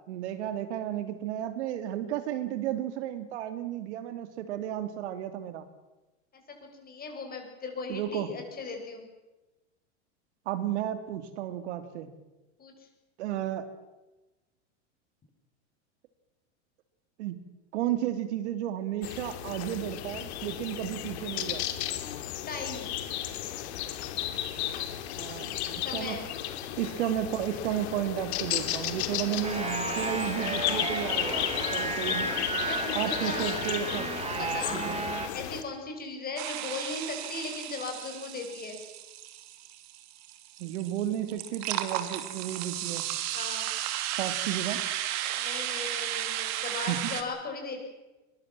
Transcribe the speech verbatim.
देखा देखा है मैंने कितने, आपने हल्का सा हिंट दिया, दूसरा हिंट तो आने नहीं दिया मैंने, उससे पहले आंसर आ गया था मेरा। ऐसा कुछ नहीं है, वो मैं तेरे को हिंट रुको, अच्छे देती हूँ। अब मैं पूछता हूँ, रुको आपसे। पूछ। अ, कौन सी ऐसी चीज है जो हमेशा आगे बढ़ता है लेकिन कभी पीछे नहीं जाता? टाइम। इसका मैं इसका मैं इसका मैं पॉइंट आपको देता हूँ, ये थोड़ा मैंने थोड़ा इजी पूछने के लिए आप पूछ। ऐसी कौन सी चीज है जो बोल नहीं सकती लेकिन जवाब जरूर देती है? जो बोल नहीं सकती पर जवाब जरूर देती है? हाँ। सांस की जगह? नहीं, जवाब जवाब थोड़ी दे